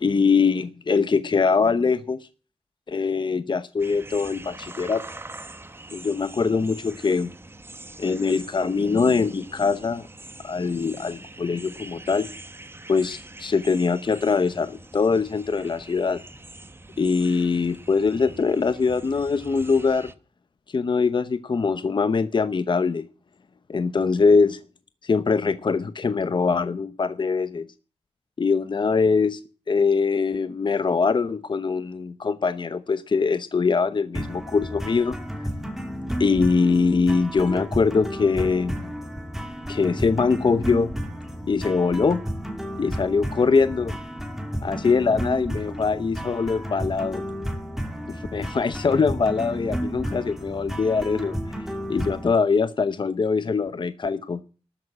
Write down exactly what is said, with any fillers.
y el que quedaba lejos eh, ya estudié todo el bachillerato. Y yo me acuerdo mucho que en el camino de mi casa al, al colegio como tal, pues se tenía que atravesar todo el centro de la ciudad. Y pues el centro de la ciudad no es un lugar que uno diga así como sumamente amigable. Entonces siempre recuerdo que me robaron un par de veces. Y una vez eh, me robaron con un compañero pues que estudiaba en el mismo curso mío. Y yo me acuerdo que, que ese man cogió y se voló y salió corriendo así de la nada y me dejó ahí solo embalado. Me dejó ahí solo embalado y a mí nunca se me va a olvidar eso. Y yo todavía hasta el sol de hoy se lo recalco.